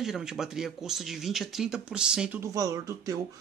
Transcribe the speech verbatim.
Geralmente a bateria custa de vinte a trinta por cento do valor do teu